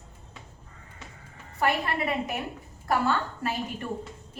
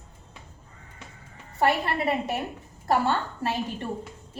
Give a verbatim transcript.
five hundred ten, ninety-two.